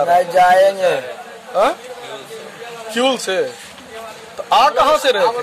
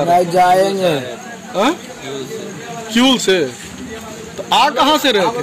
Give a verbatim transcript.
नहीं जाएंगे। हाँ? फ्यूल से? तो आ कहाँ से रहे?